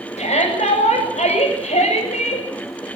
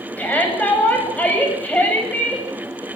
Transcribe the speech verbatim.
And now what? Are you kidding me?